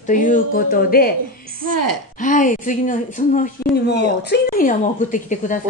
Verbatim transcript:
ということで、はい、はい、次のその日にも、はい、次の日にはもう送ってきてくださ